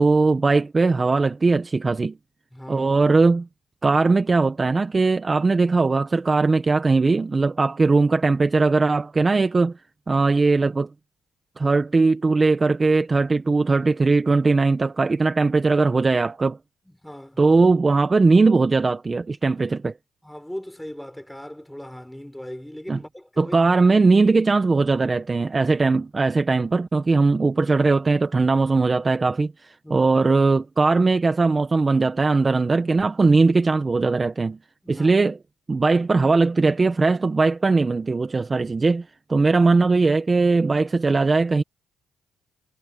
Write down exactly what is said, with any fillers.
तो बाइक पे हवा लगती है अच्छी खासी। हाँ। और कार में क्या होता है ना कि आपने देखा होगा अक्सर कार में क्या कहीं भी मतलब आपके रूम का टेम्परेचर अगर आपके ना एक अ, ये लगभग थर्टी टू ले करके thirty two thirty three twenty nine तक का इतना टेम्परेचर अगर हो जाए आपका, हाँ। तो वहां पर नींद बहुत ज्यादा आती है इस टेम्परेचर पे। हाँ, वो तो सही बात है, कार भी थोड़ा, हाँ, नींद तो आएगी, लेकिन बाइक का तो वही। कार में नींद के चांस बहुत ज़्यादा रहते हैं ऐसे टाइम ऐसे टाइम पर, क्योंकि हम ऊपर चढ़ रहे होते हैं तो ठंडा मौसम हो जाता है काफ़ी। हम्म। और कार में एक ऐसा मौसम बन जाता है अंदर अंदर कि ना आपको नींद के चांस बहुत ज़्यादा रहते हैं। हाँ। इसलिए बाइक पर हवा लगती रहती है फ्रेश, तो बाइक पर नहीं बनती वो च- सारी चीज़ें। तो मेरा मानना तो ये है कि बाइक से चला जाए कहीं